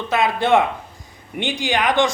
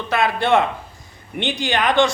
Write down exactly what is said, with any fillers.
তার দেওয়া নীতি আদর্শ